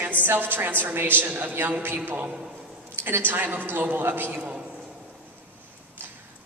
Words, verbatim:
self-transformation of young people in a time of global upheaval.